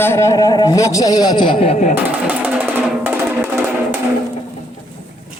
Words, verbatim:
लोकशाही वाचवा.